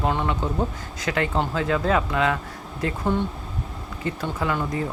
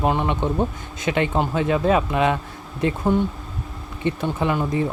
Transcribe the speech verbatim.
বর্ণনা করব সেটাই কম হয়ে যাবে। আপনারা দেখুন কীর্তনখোলা নদীর